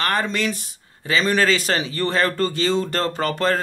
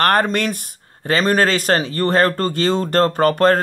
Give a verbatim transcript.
R means remuneration. You have to give the proper